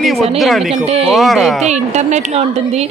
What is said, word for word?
ఎందుకంటే ఇదైతే ఇంటర్నెట్ లో ఉంటుంది.